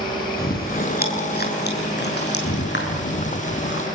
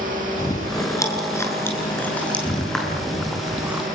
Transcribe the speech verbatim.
(no speech)